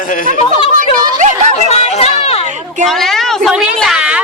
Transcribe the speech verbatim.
พวกเราคนดูไม่ทำอะไรอ่ะเอาแล้วคนที่สาม